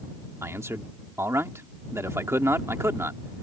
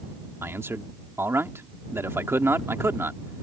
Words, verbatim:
I answered, all right, that if I could not, I could not,